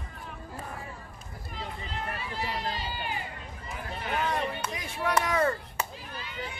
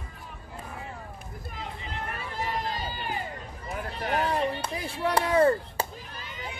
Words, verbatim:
Wow, we fish runners!